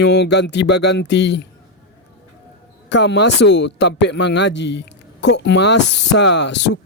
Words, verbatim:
ganti baganti, kamaso tampe mangaji, kok masa suka